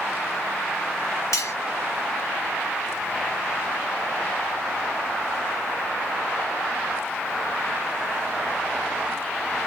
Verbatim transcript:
(no speech)